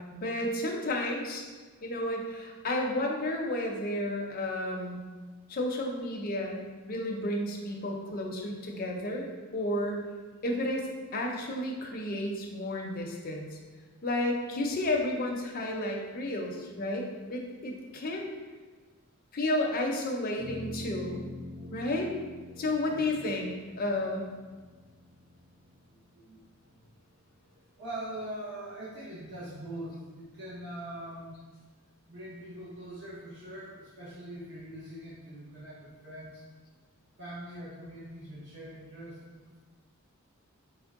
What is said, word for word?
But sometimes, you know what, I wonder whether um, social media really brings people closer together or if it is actually creates more distance. Like you see everyone's highlight reels, right? It, it can feel isolating too, right? So, what do you think? Uh,